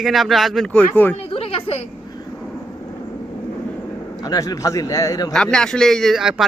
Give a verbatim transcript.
এখানে আপনার হাজবেন্ড কই কই দূরে গেছে। আপনি আসলে ফাজিল, আপনি আসলে এই যে